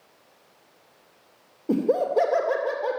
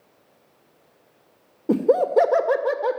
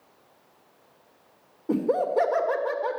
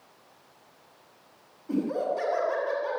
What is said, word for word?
(no speech)